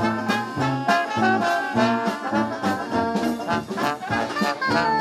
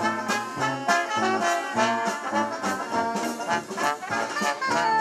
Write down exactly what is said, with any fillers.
(no speech)